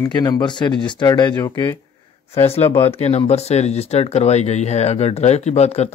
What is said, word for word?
इनके नंबर से रजिस्टर्ड है, जो कि फैसलाबाद के नंबर से रजिस्टर्ड करवाई गई है। अगर ड्राइव की बात करता